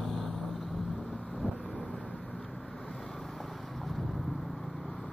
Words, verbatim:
(no speech)